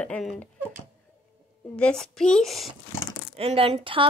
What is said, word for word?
and this piece, and on top